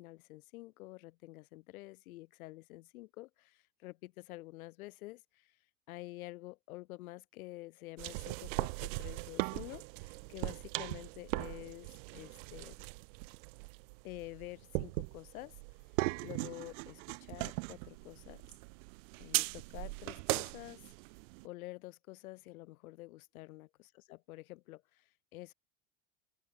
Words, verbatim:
inhales en cinco, retengas en tres y exhales en cinco, repites algunas veces. Hay algo algo más que se llama el cinco, cuatro, tres, dos, uno, que básicamente es, este, eh, ver cinco cosas, luego escuchar cuatro cosas, y tocar tres cosas, oler dos cosas y a lo mejor degustar una cosa. O sea, por ejemplo, es